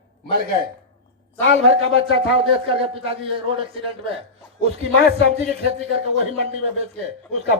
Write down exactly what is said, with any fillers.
मर गए। साल भर का बच्चा था, देख करके पिताजी रोड एक्सीडेंट में, उसकी माँ सब्जी की खेती करके वही मंडी में बेच के उसका